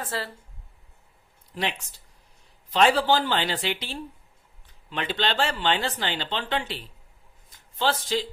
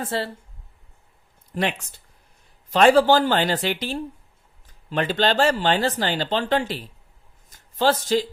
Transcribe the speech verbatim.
answer. Next, five upon minus eighteen multiplied by minus nine upon twenty. First